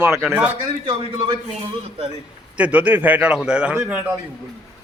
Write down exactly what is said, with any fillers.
ਮਾਲਕਾਂ ਨੇ ਇਹਦਾ ਮਾਲਕਾਂ ਨੇ ਵੀ ਚੌਵੀ ਕਿਲੋ ਬਈ ਕਲੋਨ ਉਹ ਦਿੱਤਾ ਇਹਦੇ ਤੇ ਦੁੱਧ ਵੀ ਫੈਟ ਵਾਲਾ ਹੁੰਦਾ ਇਹਦਾ ਦੁੱਧ ਵੀ ਫੈਟ ਵਾਲੀ ਹੋਊਗਾ